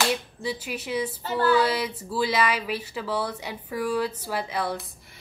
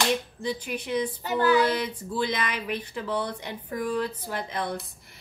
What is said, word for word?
eat nutritious foods, gulay, vegetables, and fruits. What else?